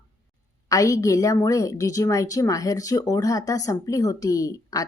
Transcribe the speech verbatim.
आई गेल्यामुळे जिजीमाईची माहेरची ओढ आता संपली होती.